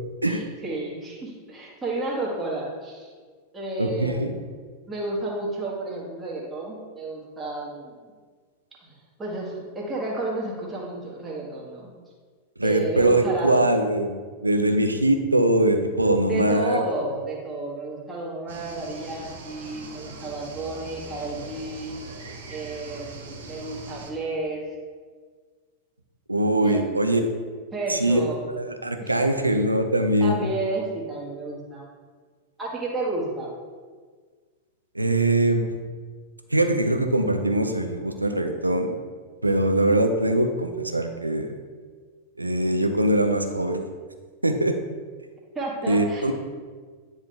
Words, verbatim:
Sí, soy una rocola. Ok. Eh, Me gusta mucho, por ejemplo, el reggaetón. Me gusta, mm, pues es, es que acá en Colombia se escucha mucho reggaetón, ¿no? Eh, Eh, me pero gusta ¿de la, cuál? ¿De, del viejito, de tipo Don de Omar? todo, de todo. Me gusta Don Omar, Daddy Yankee, me gusta Bad Bunny, Karol G, eh, me gusta Bless, y a- Uy, oye, sí, Fercho, Arcángel, ¿no? También. también, sí, también me gusta. ¿A ti qué te gusta? Eh, Fíjate que creo que compartimos el gusto en reggaetón, pero la verdad tengo que confesar que eh, yo cuando era más joven, eh,